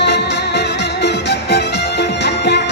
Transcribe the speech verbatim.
(no speech)